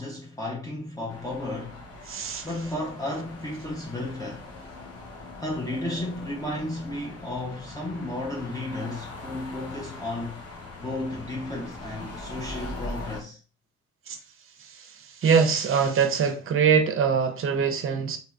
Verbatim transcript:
just fighting for power, but for other people's welfare. Her leadership reminds me of some modern leaders who focus on both defense and social progress. Yes, uh, that's a great uh, observations.